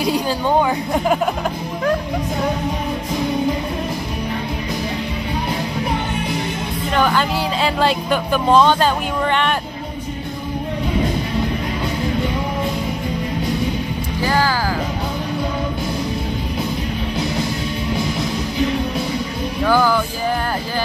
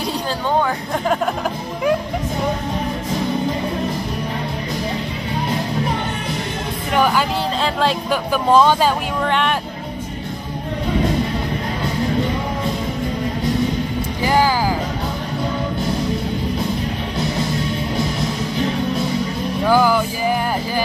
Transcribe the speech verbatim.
Even more. You know, I mean, and like the, the mall that we were at. Yeah. Oh, yeah, yeah.